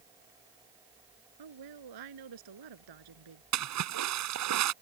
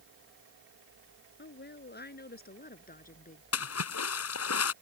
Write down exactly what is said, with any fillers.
Oh well, I noticed a lot of dodging big...